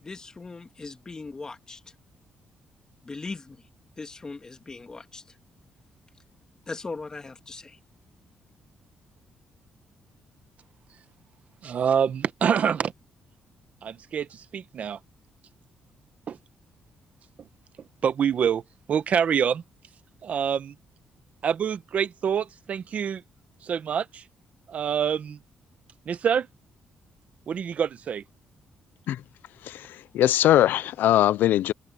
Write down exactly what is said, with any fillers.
This room is being watched. Believe me, this room is being watched. That's all what I have to say. Um, I'm scared to speak now. But we will. We'll carry on. Um, Abu, great thoughts. Thank you so much. Um, Nisar, what have you got to say? Yes, sir. Uh, I've been enjoying